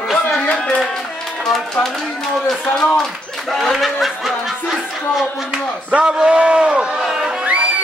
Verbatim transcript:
Buena gente, al padrino de salón, él es Francisco Muñoz. ¡Bravo!